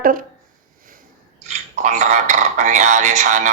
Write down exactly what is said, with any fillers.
kontraktor ya dia sana